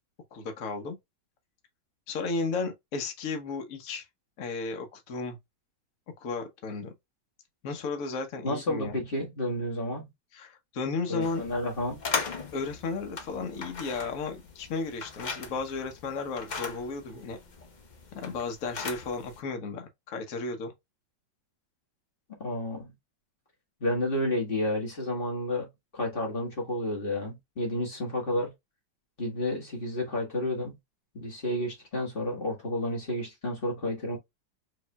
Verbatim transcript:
Okulda kaldım. Sonra yeniden eski bu ilk, eee, okuduğum okula döndüm. Ondan sonra da zaten iyiydim Nasıldı yani. peki döndüğün zaman? Döndüğüm zaman Öğretmenlerle falan? öğretmenlerle falan iyiydi ya ama kime göre işte. Mesela bazı öğretmenler vardı, zorbalıyordu beni. Yani bazı dersleri falan okumuyordum ben. Kaytarıyordum. A! Bende de öyleydi ya. Lise zamanında kaytardığım çok oluyordu ya. yedinci sınıfa kadar yedide sekizde kaytarıyordum. Liseye geçtikten sonra, ortaokuldan liseye geçtikten sonra kaytarım